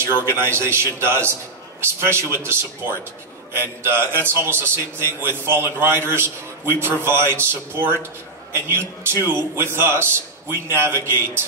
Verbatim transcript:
your organization does, especially with the support. And uh, that's almost the same thing with Fallen Riders. We provide support, and you too, with us, we navigate